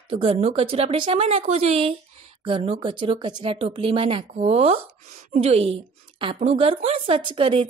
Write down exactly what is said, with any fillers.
તો ઘરનો કચરો આપણે શામાં નાખવો જોઈએ? ઘરનો કચરો કચરા ટોપલીમાં નાખવો જોઈએ. આપણું ઘર કોણ સ્વચ્છ કરે